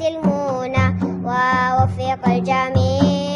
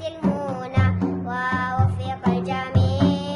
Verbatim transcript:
المنى ووفق الجميع